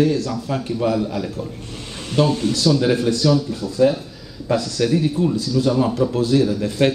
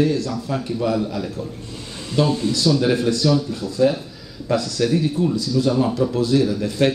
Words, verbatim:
Les enfants qui vont à l'école. Donc, ce sont des réflexions qu'il faut faire, parce que c'est ridicule si nous allons proposer des fêtes